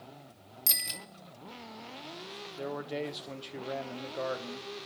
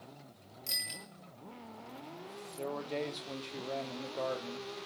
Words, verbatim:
There were days when she ran in the garden.